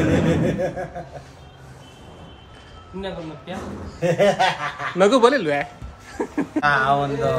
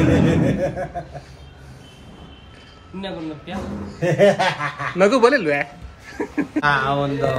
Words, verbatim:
ನಗು ಬಲಿಲ್ವೇ? ಆ ಒಂದು